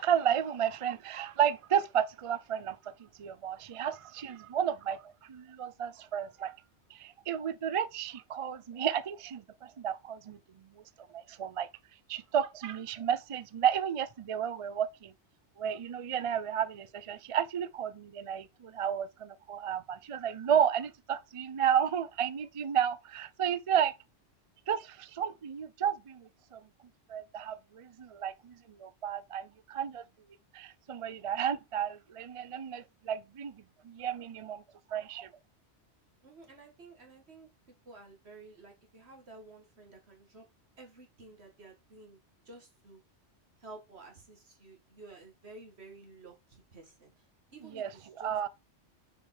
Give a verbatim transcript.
can't lie, even my friend, like this particular friend I'm talking to you about, she has she's one of my closest friends. Like if with the rate she calls me, I think she's the person that calls me the most on my phone. Like she talked to me, she messaged me. Like even yesterday when we were working, where you know you and I were having a session, she actually called me. Then I told her I was gonna call her back. She was like, "No, I need to talk to you now. I need you now." So you see, like just something you've just been with some good friends that have risen like risen your bars, and you can't just be with somebody that has that let me let me like bring the bare minimum to friendship. Hmm. And I think, and I think people are very like, if you have that one friend that can drop everything that they are doing just to help or assist you, you are a very very lucky person. Even if Yes, it's you just are.